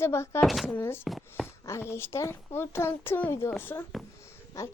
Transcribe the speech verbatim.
bakarsanız arkadaşlar bu tanıtım videosu.